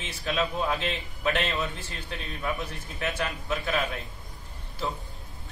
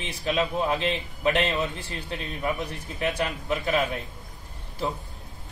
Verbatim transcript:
इस कला को आगे बढ़ाएं और विश्व स्तरीय वापस इसकी पहचान बरकरार रहे। तो